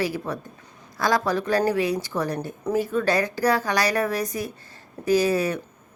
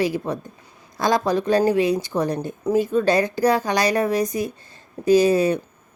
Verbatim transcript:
వేగిపోద్ది. అలా పలుకులన్నీ వేయించుకోవాలండి. మీకు డైరెక్ట్గా కళాయిలో వేసి